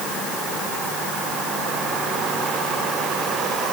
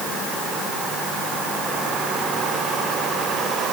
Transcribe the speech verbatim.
(no speech)